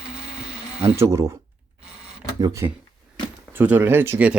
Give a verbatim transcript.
안쪽으로 이렇게 조절을 해주게 됩니다.